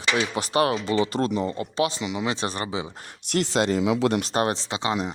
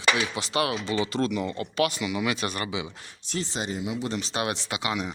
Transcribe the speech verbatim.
Хто їх поставив, було трудно, опасно, але ми це зробили. В цій серії ми будемо ставити стакани